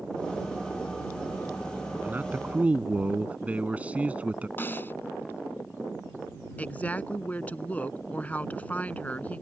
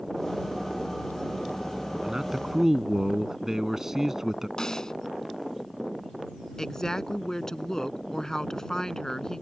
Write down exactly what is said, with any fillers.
Not the cruel woe, they were seized with the... Exactly where to look or how to find her, he